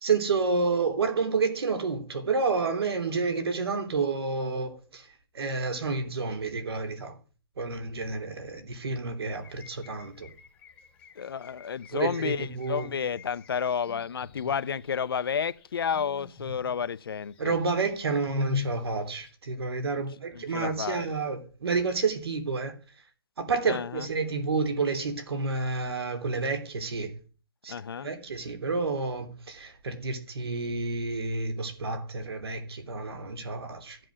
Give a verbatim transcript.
senso, guardo un pochettino tutto, però a me un genere che piace tanto eh, sono gli zombie, dico la verità. Quello è un genere di film che apprezzo tanto. Eh, Pure serie zombie, T V. zombie è tanta roba, ma ti guardi anche roba vecchia o solo roba recente? Roba vecchia no- non ce la faccio, ti dico la verità, Non roba ci, non vecchia, ce la ma sia fai. ma di qualsiasi tipo, eh. A parte alcune Ah, serie T V, tipo le sitcom, eh, quelle vecchie, sì. ah, Sitcom ah. vecchie, sì, però per dirti tipo splatter vecchi, no, no, non ce la faccio.